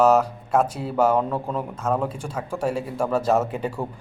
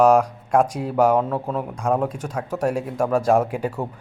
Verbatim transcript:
কাঁচি বা অন্য কোনো ধারালো কিছু থাকতো তাইলে কিন্তু আমরা জাল কেটে খুব